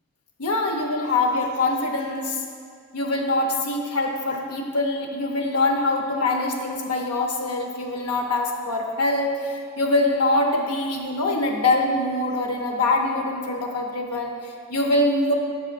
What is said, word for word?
Yeah, you will have your confidence. You will not seek help for people. You will learn how to manage things by yourself. You will not ask for help. You will not be, you know, in a dull mood or in a bad mood in front of everyone. You will know